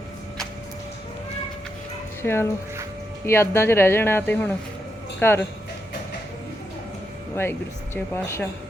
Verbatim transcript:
ਚਲੋ ਯਾਦਾਂ 'ਚ ਰਹਿ ਜਾਣਾ ਤੇ ਹੁਣ ਘਰ। ਵਾਹਿਗੁਰੂ ਸੱਚੇ ਪਾਤਸ਼ਾਹ।